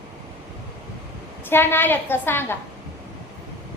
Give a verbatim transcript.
छान आल्यात का सांगा.